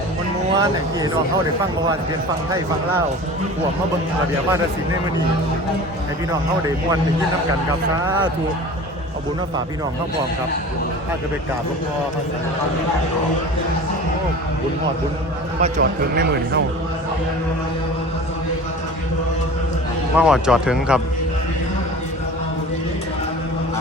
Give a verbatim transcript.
มันม้วนเนี่ยพี่น้องเขาได้ฟังประวัติเรียนฟังไทยฟังเล่าหัวมาเบิ่งระเบียบวาทศิลป์ในมื้อนี้ให้พี่น้องเขาได้ม้วนได้ยินน้ำกันครับสาธุเอาบุญมาฝากพี่น้องเข้าพร้อมครับถ้าจะไปกราบหลวงพ่อครับโอ้บุญหอดบุญมาจอดถึงในมื้อนี้เฮามาหอดจอดถึงครับ